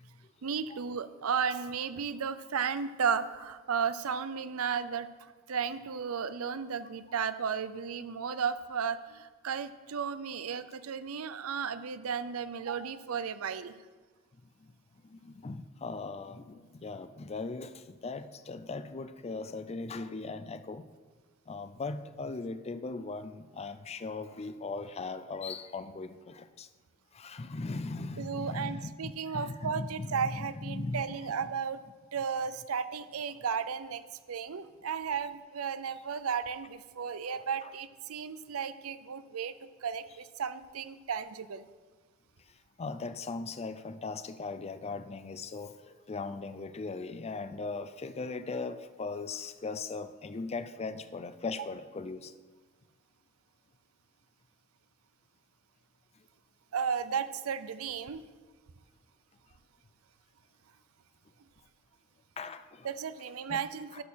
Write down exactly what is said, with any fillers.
Me too, or maybe the fan uh, uh, sounding now the trying to learn the guitar probably more of a kachomi, uh, kachomi uh, than the melody for a while. Uh, yeah, well, that that would uh, certainly be an echo, uh, but a relatable one. I'm sure we all have our ongoing projects. True, and speaking of projects, I have been telling about uh, starting a garden next spring. I have uh, never gardened before, yeah, but it seems like a good way to connect with something tangible. Uh, that sounds like fantastic idea. Gardening is so grounding, literally, and uh, figurative. Plus, plus uh, you get fresh product, fresh product produce. Uh, that's the dream. That's a dream. Imagine